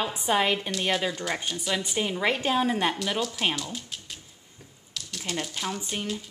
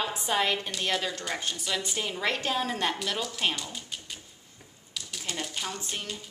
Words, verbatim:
outside in the other direction. So I'm staying right down in that middle panel. I'm kind of pouncing